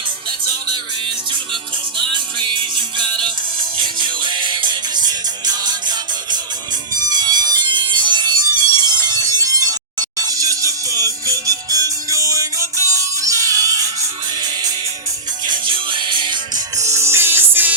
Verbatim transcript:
That's all there is to the coastline craze. You gotta get your way when you're sitting on top of the roof. Just a buzz, cause it's been going on all night. Get your way, get your way.